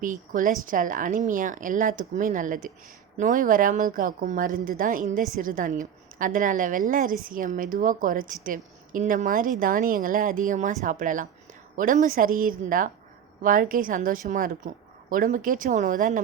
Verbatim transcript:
B, cholesterol, anaemia எல்லாத்துக்குமே நல்லது. நோய் வராமல் காக்கும் மருந்து தான் இந்த சிறுதானியம். அதனால் வெள்ளை அரிசியை மெதுவாக குறைச்சிட்டு இந்த மாதிரி தானியங்களை அதிகமாக சாப்பிடலாம். உடம்பு சரியிருந்தால் வாழ்க்கை சந்தோஷமாக இருக்கும். உடம்புக்கேற்ற உணவு தான் நம்ம